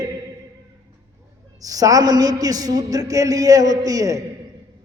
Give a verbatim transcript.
सामनीति शूद्र के लिए होती है,